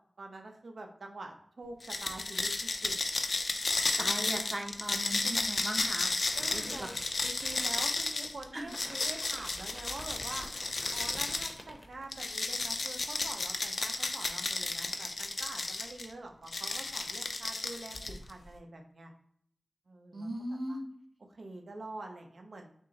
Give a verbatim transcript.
ตอนนั้นก็คือแบบจังหวะโชคชะตาชีวิตที่สุดใจอะใจตอนนั้นเป็นยังไงบ้างคะรู้สึกแบบจริงๆแล้วคือมีคนที่คุยได้ถามแล้วไงว่าแบบว่าอ๋อแล้วถ้าแต่งหน้าแบบนี้ได้ไหมคือเขาสอนเราแต่งหน้าเขาสอนเราหมดเลยนะแต่มันก็อาจจะไม่ได้เยอะหรอกเขาก็สอนเรื่องการดูแลผิวพรรณอะไรแบบเนี้ยเอออืเราก็แบบว่ามโอเคก็รอดอะไรเงี้ยเหมือน